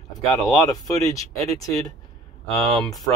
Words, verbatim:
I've got a lot of footage edited um, from